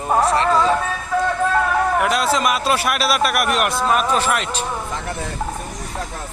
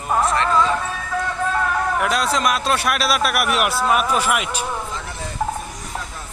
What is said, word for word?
এটা হচ্ছে মাত্র ষাট হাজার টাকা ভিউয়ার্স, মাত্র ষাট।